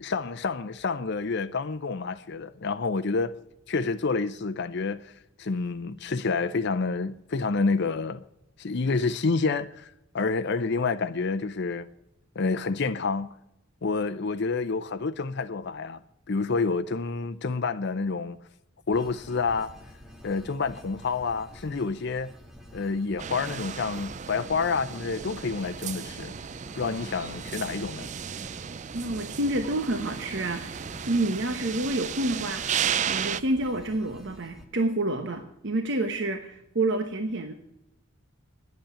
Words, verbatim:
上上上个月刚跟我妈学的，然后我觉得确实做了一次，感觉嗯吃起来非常的非常的那个，一个是新鲜，而而且另外感觉就是呃很健康。我我觉得有好多蒸菜做法呀，比如说有蒸蒸拌的那种胡萝卜丝啊，呃蒸拌茼蒿啊，甚至有些呃野花儿那种像槐花儿啊什么的都可以用来蒸着吃。不知道你想学哪一种呢？那我听着都很好吃啊。你要是如果有空的话，你就先教我蒸萝卜呗，蒸胡萝卜，因为这个是胡萝卜甜甜